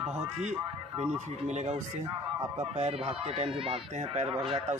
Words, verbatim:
बहुत ही बेनिफिट मिलेगा उससे। आपका पैर भागते टाइम जो भागते हैं पैर बढ़ जाता है,